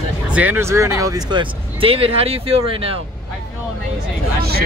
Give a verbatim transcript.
Xander's ruining all these clips. David, how do you feel right now? I feel amazing. I'm very